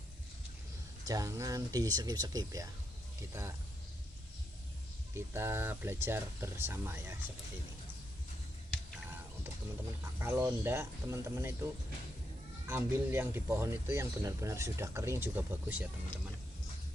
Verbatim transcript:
jangan di skip-skip ya, kita kita belajar bersama ya seperti ini. Nah, untuk teman-teman, kalau enggak teman-teman itu ambil yang di pohon itu yang benar-benar sudah kering juga bagus ya teman-teman.